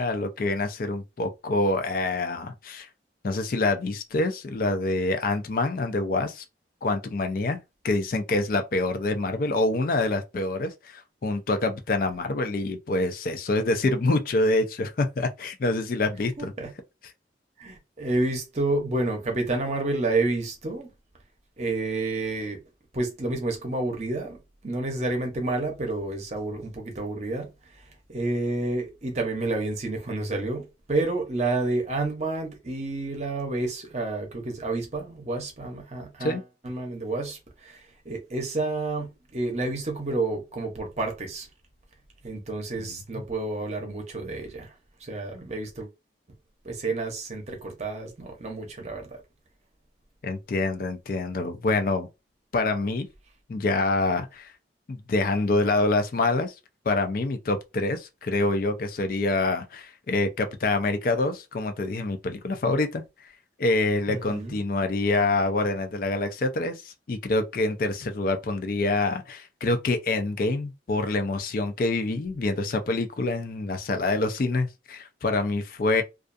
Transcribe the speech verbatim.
a lo que viene a ser un poco, eh, no sé si la vistes, la de Ant-Man and the Wasp, Quantumania, que dicen que es la peor de Marvel o una de las peores, junto a Capitana Marvel, y pues eso es decir mucho, de hecho. No sé si la has visto. He visto, bueno, Capitana Marvel la he visto. eh, pues lo mismo, es como aburrida. No necesariamente mala, pero es abur- un poquito aburrida. Eh, y también me la vi en cine cuando salió. Pero la de Ant-Man y la vez, ah, creo que es Avispa, Wasp, Ant- Ant- Sí. Ant-Man and the Wasp. eh, esa eh, la he visto co- pero como por partes. Entonces no puedo hablar mucho de ella. O sea, he visto escenas entrecortadas, no, no mucho, la verdad. Entiendo, entiendo. Bueno, para mí, ya dejando de lado las malas, para mí mi top tres creo yo que sería eh, Capitán América dos, como te dije, mi película favorita. Eh, le Ujú. continuaría Guardianes de la Galaxia tres y creo que en tercer lugar pondría, creo que Endgame, por la emoción que viví viendo esa película en la sala de los cines. Para mí fue